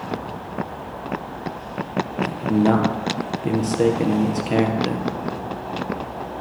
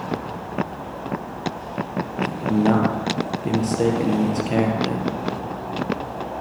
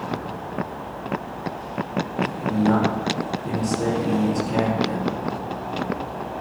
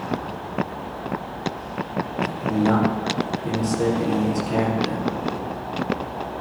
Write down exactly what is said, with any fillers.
Do not be mistaken in his character.